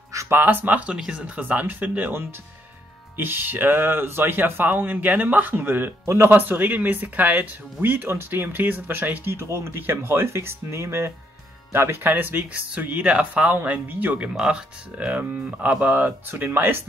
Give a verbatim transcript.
Spaß macht und ich es interessant finde und ich äh, solche Erfahrungen gerne machen will. Und noch was zur Regelmäßigkeit. Weed und D M T sind wahrscheinlich die Drogen, die ich am häufigsten nehme. Da habe ich keineswegs zu jeder Erfahrung ein Video gemacht, ähm, aber zu den meisten